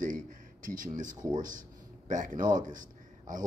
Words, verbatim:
day teaching this course back in August.